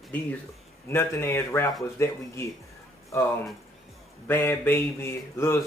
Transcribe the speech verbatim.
these nothing ass rappers that we get. Um, Bad Baby, Lil